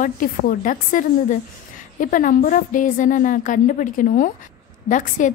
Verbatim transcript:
forty-four ducks இருந்தது. இப்போ number of days என்ன நான் கண்டுபிடிக்கணும். டக்ஸ்